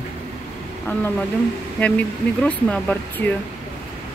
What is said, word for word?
Anlamadım. Ya Migros mu abartıyor?